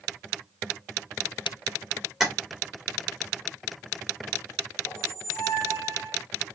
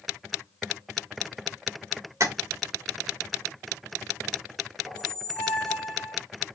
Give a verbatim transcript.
(no speech)